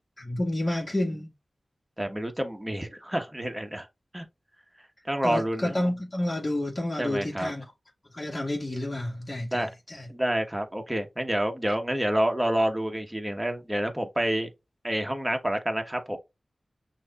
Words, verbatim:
พวกนี้มากขึ้น แต่ไม่รู้จะมีหรือเปล่าเนี่ยแหละนะ ต้องรก็ อลุ้น ก็ต้อง ก็ต้องรอดู ต้องรอใช่ดูทิศไหมครัทาบ? ง ของเขาจะทำได้ดีหรือเปล่า ใได้ ช่ ๆ ๆ ได้ครับ โอเค งั้นเดี๋ยว เดี๋ยว งั้นเดี๋ยวเรา เรารอดูกันอีกทีหนึ่งแล้วกัน เดี๋ยวแล้วผมไปไอ้ห้องน้ำก่อนแล้วกันนะครับผม